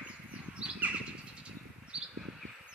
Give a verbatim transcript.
(no speech)